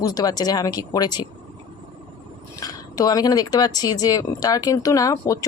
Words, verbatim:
বুঝতে পারছে যে হ্যাঁ আমি কী করেছি। তো আমি এখানে দেখতে পাচ্ছি যে তার কিন্তু না প্রচুর